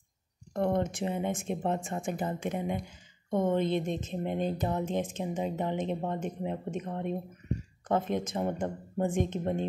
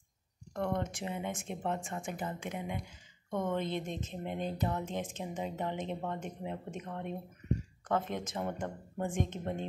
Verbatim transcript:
और जो है ना इसके बाद साथ साथ डालते रहना है। और ये देखें मैंने डाल दिया इसके अंदर। डालने के बाद देखो मैं आपको दिखा रही हूँ, काफ़ी अच्छा मतलब मज़े की बनी